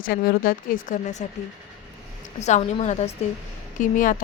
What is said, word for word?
त्यांविरोधात केस करण्यासाठी सावनी म्हणत असते की मी आता